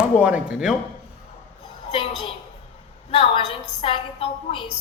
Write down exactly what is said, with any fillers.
agora, entendeu? Entendi. Não, a gente segue então com isso.